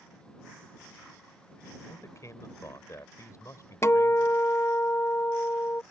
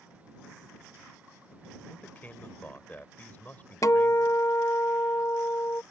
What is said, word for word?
It became the thought that these must be the Rangers.